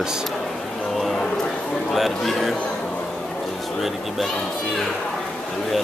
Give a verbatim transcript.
Yes. You know, um, glad to be here. Uh, just ready to get back on the field.